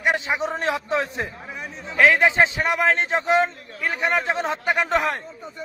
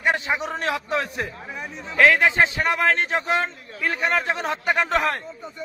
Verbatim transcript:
সাগররণী হত্যা হয়েছে। এই দেশের সেনাবাহিনী যখন পিলখানার যখন হত্যাকাণ্ড হয়